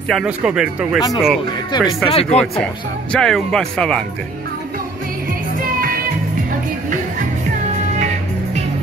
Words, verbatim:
che hanno scoperto, questo, hanno scoperto questa già situazione. È già è un passo avanti.